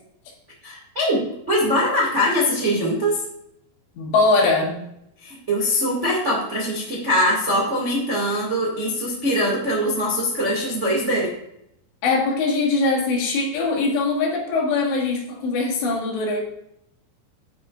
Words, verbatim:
Ei, pois bora marcar de assistir juntas? Bora! Eu super topo pra gente ficar só comentando e suspirando pelos nossos crushes dois D. É porque a gente já assistiu, então não vai ter problema a gente ficar conversando durante